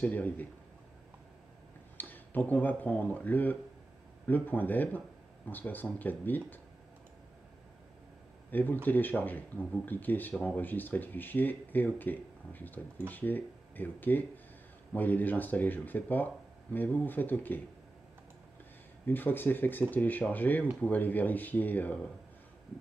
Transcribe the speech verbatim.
ses dérivés. Donc on va prendre le, le point d'E B en soixante-quatre bits et vous le téléchargez. Donc vous cliquez sur enregistrer le fichier et OK. Enregistrer le fichier et OK. Moi il est déjà installé, je ne le fais pas, mais vous vous faites OK. Une fois que c'est fait, que c'est téléchargé, vous pouvez aller vérifier euh,